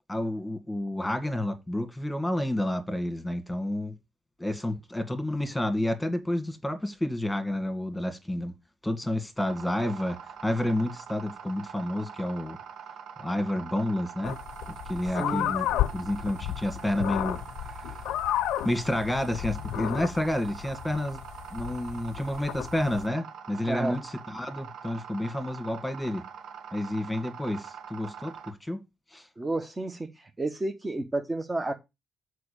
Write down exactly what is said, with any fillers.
a- o, o Ragnar Lothbrok virou uma lenda lá pra eles, né? Então, é, são, é todo mundo mencionado. E até depois dos próprios filhos de Ragnar, o The Last Kingdom. Todos são citados. Ivar, Ivar é muito citado, ele ficou muito famoso, que é o Ivar Boneless, né? Porque ele é aquele gurizinho que não tinha, tinha as pernas meio, meio estragadas, assim, as, ele não é estragado, ele tinha as pernas, não, não tinha movimento das pernas, né? Mas ele era É. muito citado, então ele ficou bem famoso igual o pai dele. Mas e vem depois. Tu gostou? Tu curtiu? Oh, sim, sim. Esse que, pra ter noção, a